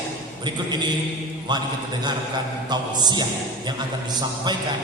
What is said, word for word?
Berikut ini mari kita dengarkan tausiah yang akan disampaikan